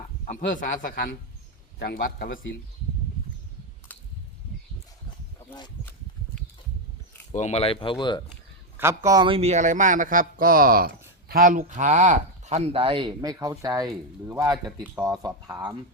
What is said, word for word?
อำเภอสหัสขันธ์จังหวัดกาฬสินธุ์พวงมาลัยพาวเวอร์ครับก็ไม่มีอะไรมากนะครับก็ถ้าลูกค้าท่านใดไม่เข้าใจหรือว่าจะติดต่อสอบถาม